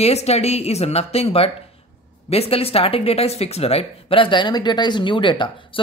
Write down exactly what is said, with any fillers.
Case study is nothing but basically static data is fixed, right? Whereas dynamic data is new data. So